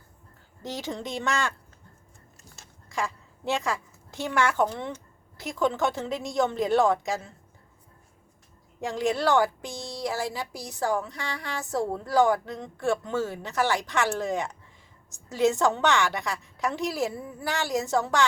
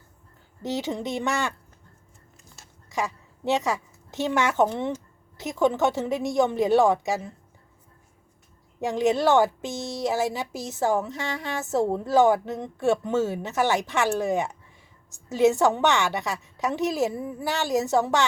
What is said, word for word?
ดีถึงดีมากค่ะเนี่ยค่ะที่มาของที่คนเขาถึงได้นิยมเหรียญหลอดกันอย่างเหรียญหลอดปีอะไรนะปีสองห้าห้าศูนย์หลอดหนึ่งเกือบหมื่นนะคะหลายพันเลยอะเหรียญสองบาทนะคะทั้งที่เหรียญหน้าเหรียญสองบาท